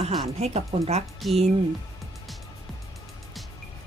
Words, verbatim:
อาหารให้กับคนรักกิน